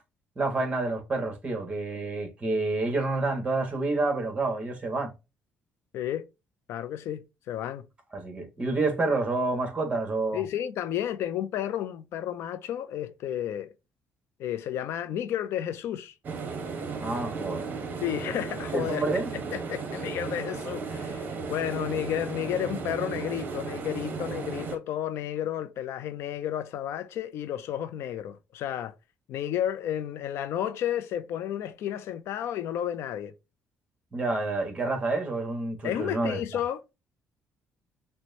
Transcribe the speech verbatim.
la faena de los perros, tío, que, que ellos nos dan toda su vida, pero claro, ellos se van. Sí, claro que sí, se van. Así que, ¿y tú tienes perros o mascotas? O... Sí, sí, también tengo un perro, un perro macho, este, eh, se llama Níger de Jesús. Ah, joder. Sí, joder. Níger de Jesús. Bueno, Níger, Níger es un perro negrito, negrito, negrito, todo negro, el pelaje negro, azabache y los ojos negros. O sea, Níger en, en la noche se pone en una esquina sentado y no lo ve nadie. Ya, ya. ¿Y qué raza es? ¿O es un, es un mestizo?